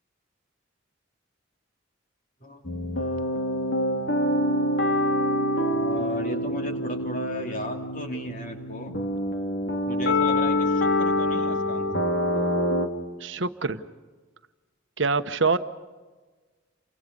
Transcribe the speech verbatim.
और ये तो मुझे थोड़ा थोड़ा याद तो नहीं है मेरे को। मुझे ऐसा लग रहा है कि शुक्र तो नहीं है इसका आंसर। शुक्र? क्या आप श्योर?